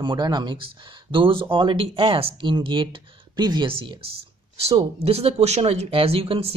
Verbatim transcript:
thermodynamics, those already asked in GATE previous years. So this is the question, as you can see